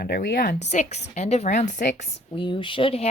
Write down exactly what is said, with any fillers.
round are we on? Six. End of round six. We should have